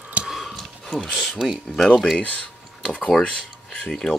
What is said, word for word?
Oh, sweet. Metal base, of course, so you can open